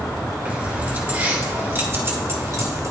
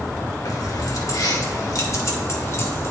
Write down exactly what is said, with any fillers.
(no speech)